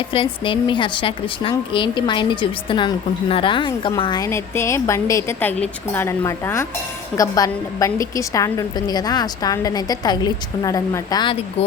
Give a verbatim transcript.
Friends, నేను మీ హర్ష కృష్ణ. ఏంటి మా ఆయన్ని చూపిస్తున్నాను అనుకుంటున్నారా? ఇంకా మా ఆయన అయితే బండి అయితే తగిలించుకున్నాడు అనమాట. ఇంకా బండికి స్టాండ్ ఉంటుంది కదా, ఆ స్టాండ్ అయితే తగిలించుకున్నాడు అనమాట. అది గో